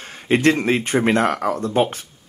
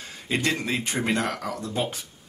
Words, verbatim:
It didn't need trimming out, out of the box